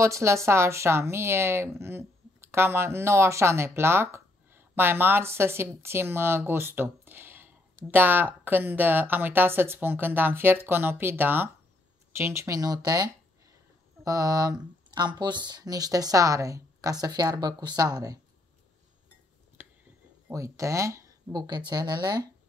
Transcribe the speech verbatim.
poți lăsa așa. Mie cam nouă așa ne plac, mai mari să simțim gustul. Dar când am uitat să-ți spun, când am fiert conopida, cinci minute, am pus niște sare ca să fiarbă cu sare. Uite, buchețelele